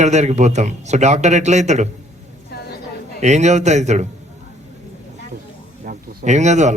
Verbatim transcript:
దగ్గరికి పోతాం. So doctor ఎట్లా అవుతాడు? ఏం చదువుతా అవుతాడు? ఏం చదవాలి?